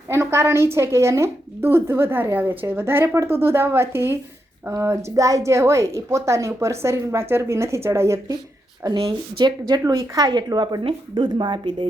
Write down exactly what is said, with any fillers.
એનું કારણ એ છે કે એને દૂધ વધારે આવે છે. વધારે પડતું દૂધ આવવાથી ગાય જે હોય એ પોતાની ઉપર શરીરમાં ચરબી નથી ચડાવી શકતી અને જે જેટલું એ ખાય એટલું આપણને દૂધમાં આપી દે.